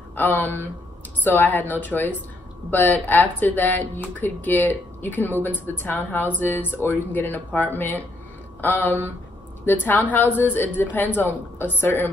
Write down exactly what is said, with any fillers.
Um, so I had no choice. But after that, you could get, you can move into the townhouses or you can get an apartment. Um, the townhouses, it depends on a certain